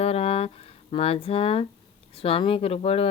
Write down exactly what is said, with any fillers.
माझा स्वामी कृपळ